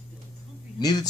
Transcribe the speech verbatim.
Neither